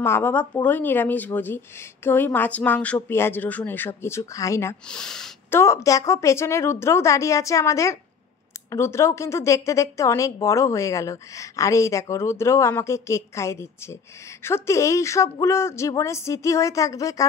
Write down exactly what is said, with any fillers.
মা বাবা পুরোই নিরামিষভোজী, কেউই মাছ মাংস পেঁয়াজ রসুন এসব কিছু খায় না। তো দেখো পেছনে রুদ্রও দাঁড়িয়ে আছে আমাদের, রুদ্রও কিন্তু দেখতে দেখতে অনেক বড় হয়ে গেল। আর এই দেখো রুদ্রও আমাকে কেক খাইয়ে দিচ্ছে। সত্যি এই সবগুলো জীবনের স্মৃতি হয়ে থাকবে।